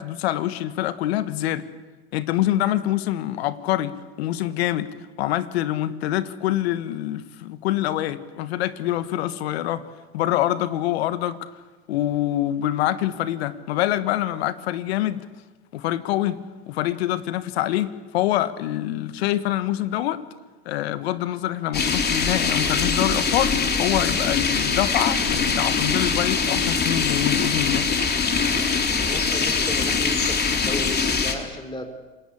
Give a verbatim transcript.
تدوس على وش الفرقه كلها بتزارع. انت الموسم ده عملت موسم عبقري وموسم جامد، وعملت ريمونتادات في كل ال... في كل الاوقات، الفرقه الكبيره والفرقه الصغيره، بره ارضك وجوه ارضك، ومعاك الفريق ده. ما بالك بقى لما معاك فريق جامد وفريق قوي وفريق تقدر تنافس عليه. فهو شايف انا الموسم دوت بغض النظر احنا ما كناش نهائي او ما خدناش دوري الابطال، هو يبقى الدفعه بتاع تنزيل البايت في احسن سنين باذن الله.